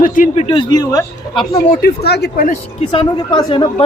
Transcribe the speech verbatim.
तीन वीडियोस दिए हुए हैं। अपना मोटिव था कि पहले किसानों के पास है ना